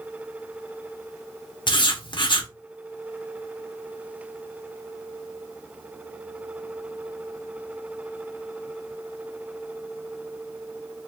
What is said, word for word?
(no speech)